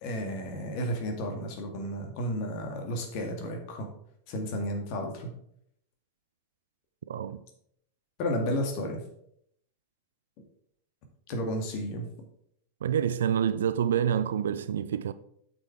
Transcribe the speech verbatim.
e, e alla fine torna solo con, con, eh, lo scheletro, ecco, senza nient'altro. Wow. Però è una bella storia, te lo consiglio. Magari se analizzato bene ha anche un bel significato.